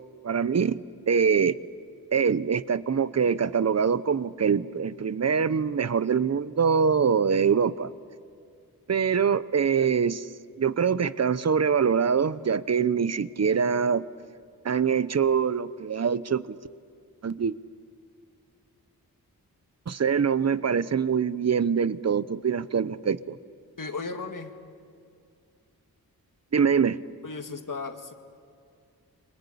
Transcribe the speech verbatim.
Para mí, eh, él está como que catalogado como que el, el primer mejor del mundo de Europa. Pero eh, yo creo que están sobrevalorados, ya que ni siquiera han hecho lo que ha hecho Cristiano Ronaldo. No sé, no me parece muy bien del todo. ¿Qué opinas tú al respecto? Eh, oye, Ronnie, Dime, dime. oye, se está, se